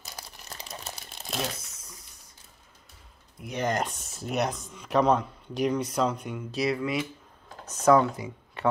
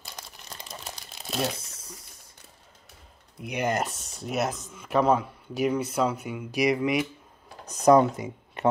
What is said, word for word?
Yes. Yes. Yes. Come on. Give me something. Give me something.